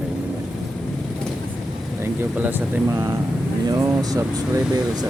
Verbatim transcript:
Thank you pala sa ating mga new subscribers.